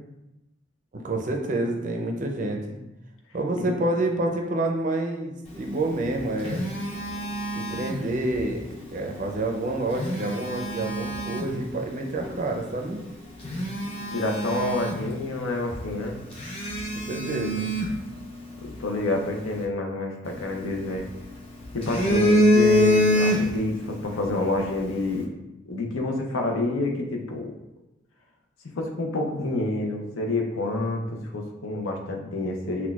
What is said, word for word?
Com certeza, tem muita gente. Ou você pode partir para o lado mais de boa mesmo, é empreender, é fazer alguma loja, de alguma loja de alguma coisa e pode meter a cara, sabe? Já só uma lojinha, não é assim, né? Com certeza. Tô ligado, tô entendendo mais ou menos o que tá querendo dizer. Tipo assim, você, que se fosse pra fazer uma lojinha de, de que você faria, que tipo, se fosse com pouco dinheiro, seria quanto? Se fosse com bastante dinheiro, seria